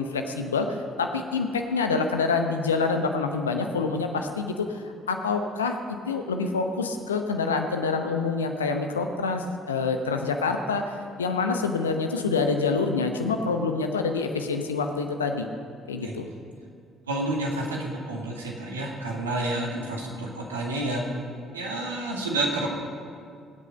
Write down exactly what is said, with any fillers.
Fleksibel, tapi impact-nya adalah kendaraan di jalanan bakal makin banyak, volumenya pasti gitu, ataukah itu lebih fokus ke kendaraan-kendaraan umum yang kayak mikrotrans, eee, Transjakarta, yang mana sebenarnya itu sudah ada jalurnya, cuma problemnya tuh ada di efisiensi waktu itu tadi, kayak Oke. gitu. Kalau untuk Jakarta cukup kompleks ya, Kak, ya, karena ya infrastruktur kotanya yang, ya sudah ter